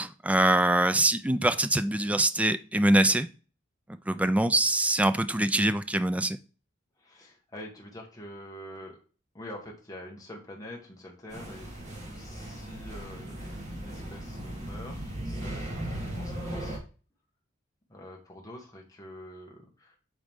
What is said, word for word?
Heu, si une partie de cette biodiversité est menacée, heu, globalement, c'est un peu tout l'équilibre qui est menacé. Ah oui, tu veux dire que oui, en fait, il y a une seule planète, une seule Terre et du coup, si, heu, une espèce meurt, ça a des conséquences, heu, pour d'autres et que